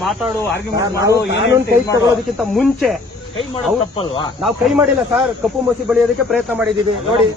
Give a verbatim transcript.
ಮಾತಾಡು ಆರ್ಗ್ಯುಮೆಂಟ್ ಮಾಡು ಕಾನೂನು ಕೈ ತಗೊಳ್ಳೋದಕ್ಕಿಂತ ಮುಂಚೆ ಕೈ ಮಾಡೋದು ತಪ್ಪಲ್ವಾ? ನಾವು ಕೈ ಮಾಡಿಲ್ಲ ಸರ್, ಕಪ್ಪು ಮಸಿ ಬಳಿಯೋದಕ್ಕೆ ಪ್ರಯತ್ನ ಮಾಡಿದೀವಿ ನೋಡಿ.